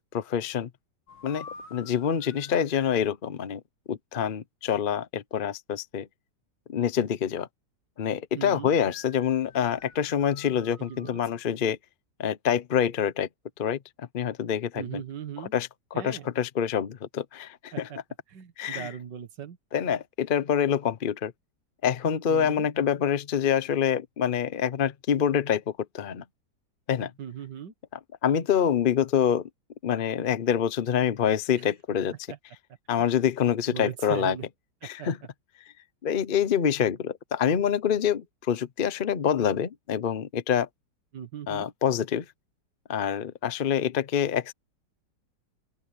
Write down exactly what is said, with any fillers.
Profession মানে, মানে জীবন জিনিসটাই যেন এরকম মানে উত্থান, চলা, এরপরে আস্তে, আস্তে নিচের দিকে যাওয়া। মানে এটা হুম, হয়ে আসছে যেমন আ একটা সময় ছিল যখন ঠিক কিন্তু মানুষ বলেছেন। ওই যে অ্যা টাইপরাইটারে টাইপ করত, রাইট? আপনি হয়তো দেখে হুম, থাকবেন। হুম, হুম, হুম। খটাস, খটাস, হ্যাঁ। খটাস করে শব্দ হতো। দারুণ বলেছেন। তাই না? এটার পরে এলো কম্পিউটার। এখন তো হুম, এমন একটা ব্যাপার এসছে যে আসলে মানে এখন আর কিবোর্ডে টাইপও করতে হয় না। তাই না? হুম, হুম, হুম। আ আমি তো বিগত মানে এক থেকে দেড় বছর ধরে আমি ভয়েসেই টাইপ করে যাচ্ছি। আমার যদি কোন ঠিক কিছু টাইপ করা বলেছেন। লাগে। এই, এই যে বিষয়গুলো। তো আমি মনে করি যে প্রযুক্তি আসলে বদলাবে এবং এটা হুম, হুম, আ হুম। পজিটিভ। আর আসলে এটাকে অ্যাকস